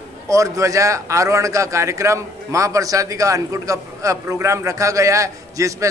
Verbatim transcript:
और ध्वजा आरोहण का कार्यक्रम, महाप्रसादी का अन्नकूट का प्रोग्राम रखा गया है, जिसमें